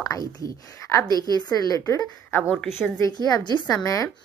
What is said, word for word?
आई थी। अब देखिए इससे रिलेटेड अब और क्वेश्चन देखिए। अब जिस समय